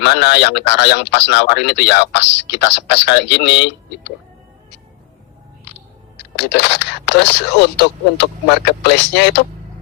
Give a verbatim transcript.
mana yang cara yang pas nawarin itu ya pas kita spes kayak gini gitu. Gitu. Terus untuk untuk marketplace-nya itu